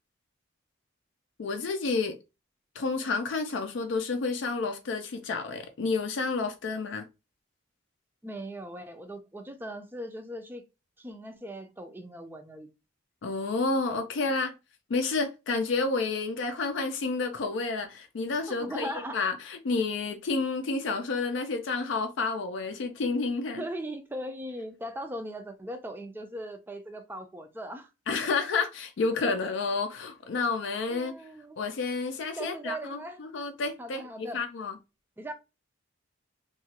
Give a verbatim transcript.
我自己通常看小说都是会上 Loft 去找，诶，你有上 Loft 吗？没有诶，我都我就真的是就是去听那些抖音的文而已。哦，OK 啦，没事，感觉我也应该换换新的口味了。你到时候可以把你听听小说的那些账号发我，我也去听听看。可以可以，等下到时候你的整个抖音就是被这个包裹着啊。有可能哦。那我们嗯，我先下线，下次然后再聊啊。过后对好的对，你发好的，我。等一下。